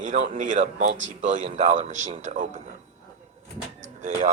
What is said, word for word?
You don't need a multi-billion dollar machine to open them. They are